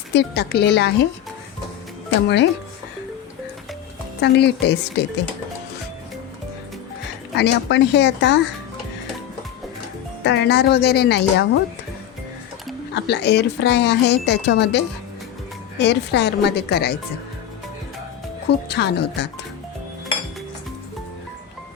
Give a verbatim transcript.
व्यवस्थित टाकलेलं आहे, त्यामुळे चांगली टेस्ट येते. आणि आपण हे आता तळणार वगैरे नाही आहोत. आपला एअर फ्राय आहे, त्याच्यामध्ये एअर फ्रायरमध्ये करायचं. खूप छान होतात.